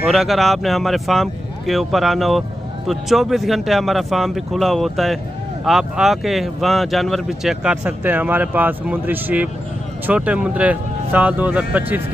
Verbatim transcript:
और अगर आपने हमारे फार्म के ऊपर आना हो तो चौबीस घंटे हमारा फार्म भी खुला होता है। आप आके वहाँ जानवर भी चेक कर सकते हैं। हमारे पास मुंदरी शीप, छोटे मुंदरे साल दो हज़ार पच्चीस